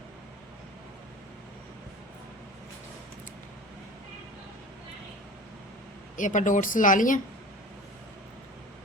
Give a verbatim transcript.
ਇਹ ਆਪਾਂ ਡੋਟਸ ਲਾ ਲੀਆਂ।